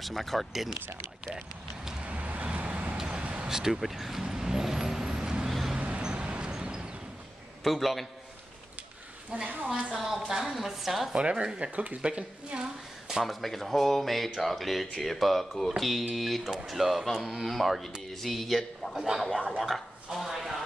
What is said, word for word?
So my car didn't sound like that. Stupid. Food blogging. Well, now I'm all done with stuff. Whatever, you got cookies baking? Yeah. Mama's making a homemade chocolate chip cookie. Don't you love them? Are you dizzy yet? Waka, waka, waka, waka. Oh my God.